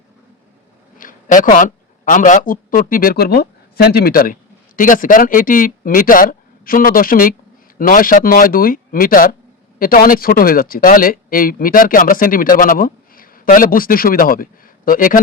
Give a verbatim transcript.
এখন আমরা উত্তরটি বের করব সেন্টিমিটারে, ঠিক আছে, কারণ এটি মিটার শূন্য দশমিক নয় সাত নয় দুই মিটার, এটা অনেক ছোট হয়ে যাচ্ছে, তাহলে এই মিটারকে আমরা সেন্টিমিটার বানাবো, তাহলে বুঝতে সুবিধা হবে। তো এখানে